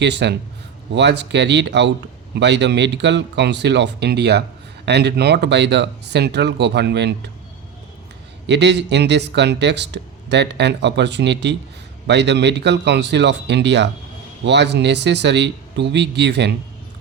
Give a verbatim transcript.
Investigation was carried out by the Medical Council of India and not by the central government. It is in this context that an opportunity by the Medical Council of India was necessary to be given